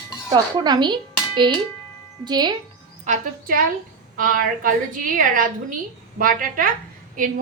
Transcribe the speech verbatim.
তখন আমি এই যে আতপ চাল আর কালো জিরে আর রাঁধুনি বাটাটা এর